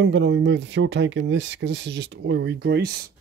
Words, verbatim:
I'm going to remove the fuel tank in this because this is just oily grease.